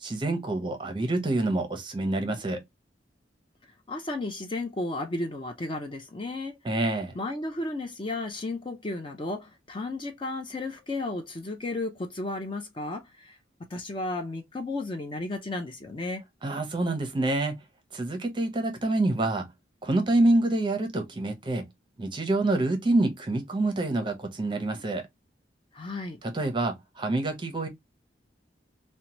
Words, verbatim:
自然光を浴びるというのもおすすめになります。朝に自然光を浴びるのは手軽ですね。ええ。マインドフルネスや深呼吸など短時間セルフケアを続けるコツはありますか？私は三日坊主になりがちなんですよね。ああ、そうなんですね。続けていただくためには、このタイミングでやると決めて、日常のルーティンに組み込むというのがコツになります。はい。例えば、歯磨き後